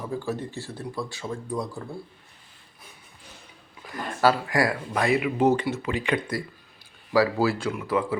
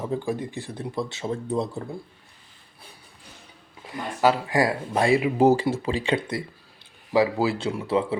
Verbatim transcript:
হবে কয়দিন কিছুদিন পর, সবাই দোয়া করবেন। আর হ্যাঁ, ভাইয়ের বউ কিন্তু পরীক্ষার্থী, ভাইয়ের বউয়ের জন্য দোয়া করবেন।